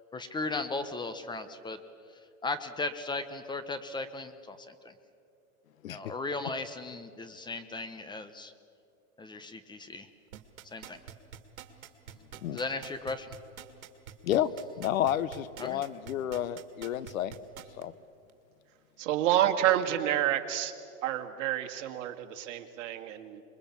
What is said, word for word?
We're screwed on both of those fronts, but oxytetracycline, chlorotetracycline, it's all the same thing. You know, Areomycin is the same thing as as your C T C. Same thing. Does that answer your question? Yeah. No, I was just wanting right. your uh, your insight. So, so long-term generics are very similar to the same thing, and